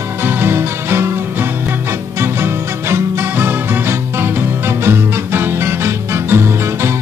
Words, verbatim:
(no speech)